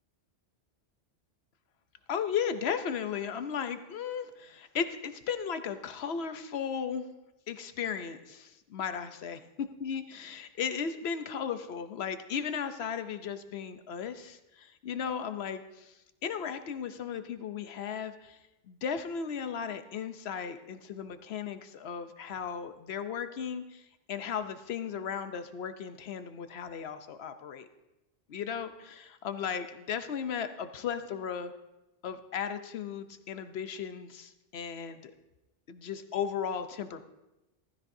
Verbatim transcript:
Oh yeah, definitely. I'm like, mm, it's it's been like a colorful experience, might I say. it, it's been colorful. Like even outside of it just being us, you know, I'm like interacting with some of the people we have, definitely a lot of insight into the mechanics of how they're working and how the things around us work in tandem with how they also operate. You know, I'm like definitely met a plethora of attitudes, inhibitions, and just overall temperament.